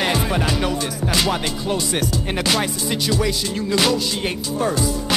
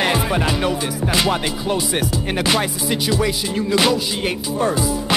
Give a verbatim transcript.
But I know this, that's why they closest. In a crisis situation, you negotiate first.